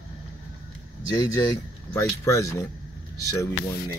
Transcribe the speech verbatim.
J J, Vice President, said we want to name